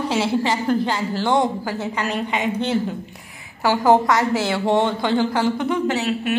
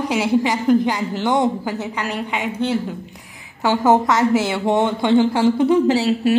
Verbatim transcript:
Nesse prato já de novo, você tá meio perdido. Então o que eu vou fazer? Eu vou, tô juntando tudo branquinho.